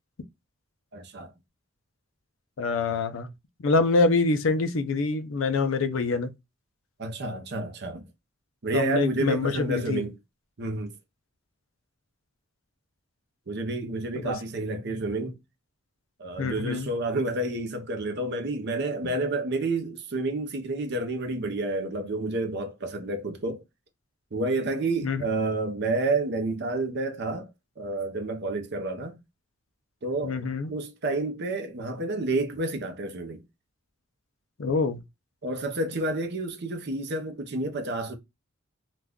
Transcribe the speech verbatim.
अच्छा। अ, मतलब हमने अभी रिसेंटली सीखी थी, मैंने और मेरे एक भैया ने। अच्छा अच्छा अच्छा। तो बढ़िया यार, हमने एक मुझे भी मेंबरशिप पसंद है ली थी। स्विमिंग। हम्म हम्म। मुझे भी मुझे भी तो बस। काफी सही लगती है स्विमिंग। हम्म जो जो हम्म। स्ट्रोक आपने बताया यही सब कर लेता हूँ मैं भी। मैंने मैंने मेरी स्विमिंग सीखने की जर्नी बड़ी बढ़िया है, मतलब जो मुझे बहुत पसंद है खुद को। हुआ ये था कि अ, हम्म मैं नैनीताल में था अ, जब मैं कॉलेज कर रहा था। तो हम्म हम्म। उस टाइम पे वहां पे ना लेक में सिखाते हैं स्विमिंग। ओ। और सबसे अच्छी बात यह है कि उसकी जो फीस है वो कुछ नहीं है, पचास।